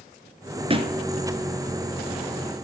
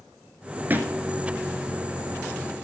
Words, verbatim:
(no speech)